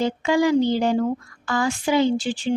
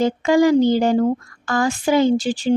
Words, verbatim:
రెక్కల నీడను ఆశ్రయించుచున్న